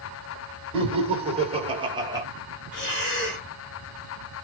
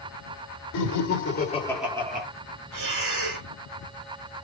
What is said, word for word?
(no speech)